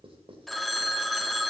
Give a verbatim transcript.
(no speech)